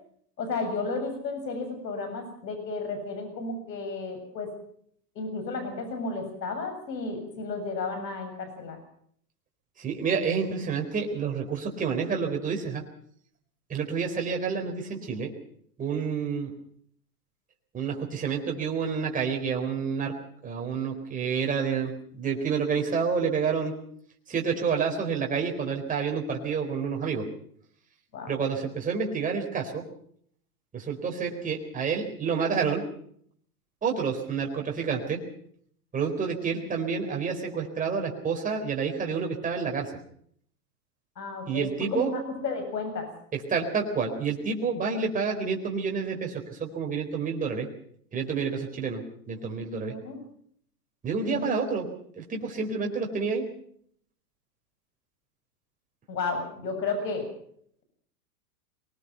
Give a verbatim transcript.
O sea, yo lo he visto en series o programas de que refieren como que, pues, incluso la gente se molestaba si, si los llegaban a encarcelar. Sí, mira, es impresionante los recursos que manejan lo que tú dices, ¿ah? El otro día salía acá en la noticia en Chile, un, un ajusticiamiento que hubo en una calle que a, un, a uno que era de, del crimen organizado le pegaron siete, ocho balazos en la calle cuando él estaba viendo un partido con unos amigos. Wow. Pero cuando se empezó a investigar el caso, resultó ser que a él lo mataron otros narcotraficantes, producto de que él también había secuestrado a la esposa y a la hija de uno que estaba en la cárcel. Ah, okay. Y el tipo... Un ajuste de cuentas. Está tal cual. Y el tipo va y le paga quinientos millones de pesos, que son como quinientos mil dólares. quinientos millones de pesos chilenos, quinientos mil dólares. Uh-huh. De un día para otro. El tipo simplemente los tenía ahí. Wow, yo creo que